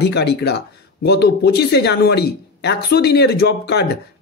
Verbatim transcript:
আধিকারিকরা। গত পঁচিশে জানুয়ারি একশো দিনের জব কার্ড